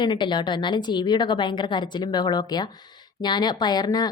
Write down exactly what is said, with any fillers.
വീണിട്ടില്ല കേട്ടോ. എന്നാലും ചീവിയുടെ ഒക്കെ ഭയങ്കര കരച്ചിലും ബഹളമൊക്കെയാണ്. ഞാൻ പയറിന്